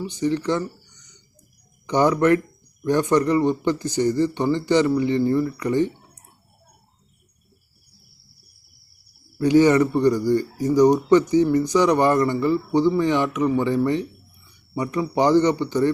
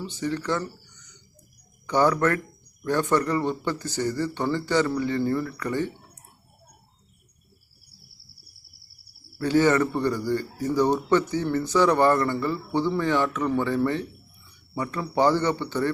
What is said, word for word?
Silicon carbide வேஃபர்கள் உற்பத்தி செய்து தொண்ணூற்றி ஆறு மில்லியன் யூனிட்களை வெளியே அனுப்புகிறது. இந்த உற்பத்தி மின்சார வாகனங்கள், புதுமை ஆற்றல் முறைமை மற்றும் பாதுகாப்புத்துறை